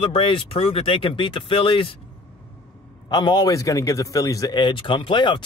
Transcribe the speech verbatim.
The Braves proved that they can beat the Phillies. I'm always going to give the Phillies the edge come playoff time.